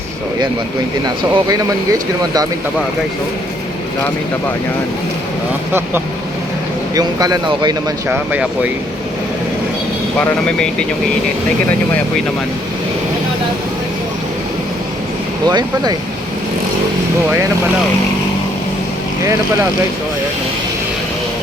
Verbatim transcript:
So ayan, one twenty na. So okay naman guys, di naman daming taba guys. So daming taba niyan. Yung kalan okay naman siya, may apoy. Para na may maintain yung init. Nakikita nyo may apoy naman. Oh, ayan pala eh. Oh, ayan na pala oh. Ayan na pala guys. Oh, ayan oh.